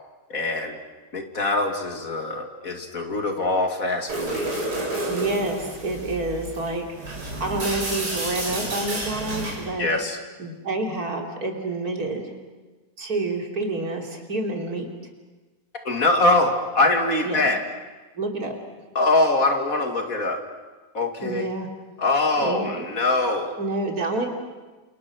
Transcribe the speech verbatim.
And McDonald's is, uh, is the root of all fast food. Yes, it is, like, I don't know if you've read up on McDonald's, Yes. but they have admitted to feeding us human meat. No, oh, I didn't read Yes, that. look it up. Oh, I don't wanna look it up. Okay. Yeah, Oh, yeah. no. No, the only